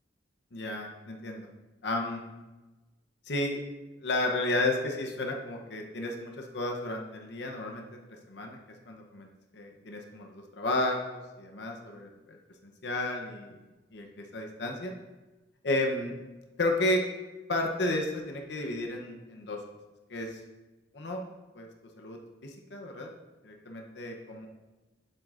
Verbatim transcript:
Ya, entiendo. Am, sí, la realidad es que sí suena como que tienes muchas cosas durante el día, normalmente entre semana, que es cuando comentas que tienes como los dos trabajos y demás, sobre el el presencial y y el que es a distancia. Em, Creo que parte de esto se tiene que dividir en en dos cosas, que es uno, pues, tu salud física, ¿verdad? Directamente cómo